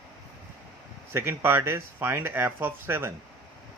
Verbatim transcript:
Second part is find f of seven.